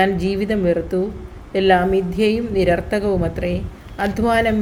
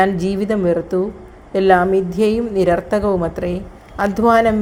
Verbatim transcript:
ഞാൻ ജീവിതം വെറുത്തു, എല്ലാം മിഥ്യയും നിരർത്ഥകവുമത്രേ. അധ്വാനം